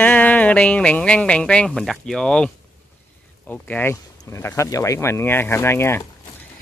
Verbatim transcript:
đen đèn đen đèn đen mình đặt vô. Ok, mình đặt hết vỏ bẫy của mình nha hôm nay nha.